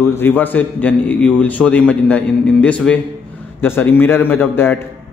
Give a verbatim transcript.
reverse it, then you will show the image in the in, in this way. Just a mirror image of that.